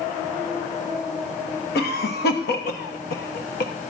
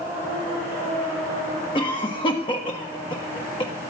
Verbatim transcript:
(no speech)